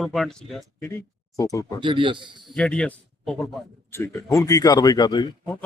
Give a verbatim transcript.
point ਸੀਗਾ ਕਿਹੜੀ focal point GDS GDS focal point ਠੀਕ ਹੈ ਹੁਣ ਕੀ ਕਾਰਵਾਈ ਕਰ ਰਹੇ ਜੀ